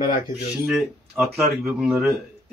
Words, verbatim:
Merak ediyoruz. Şimdi atlar gibi bunları